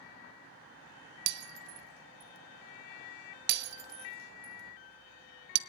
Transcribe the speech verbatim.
(no speech)